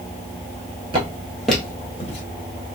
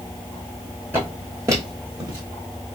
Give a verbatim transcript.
(no speech)